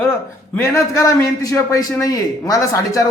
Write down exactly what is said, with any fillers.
मेहनत करा, मेहनतीशिवाय पैसे नाहीये. मला साडेचार